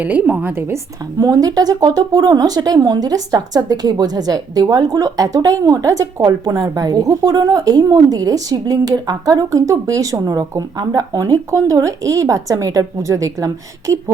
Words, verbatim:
এলেই মহাদেবের স্থান। মন্দিরটা যে কত পুরনো সেটাই মন্দিরের স্ট্রাকচার দেখেই বোঝা যায়। দেওয়ালগুলো এতটাই মোটা যে কল্পনার বাইরে। বহু পুরনো এই মন্দিরে শিবলিঙ্গের আকারও কিন্তু বেশ অন্যরকম। আমরা অনেকক্ষণ ধরে এই বাচ্চা মেয়েটার পুজো দেখলাম। কি